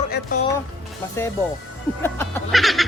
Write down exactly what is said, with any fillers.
Ito, masebo.